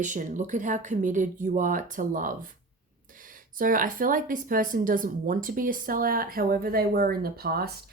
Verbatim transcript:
Look at how committed you are to love. So I feel like this person doesn't want to be a sellout, however they were in the past.